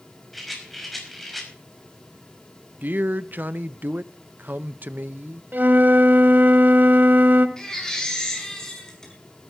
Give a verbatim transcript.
Dear Johnny Do It, come to me.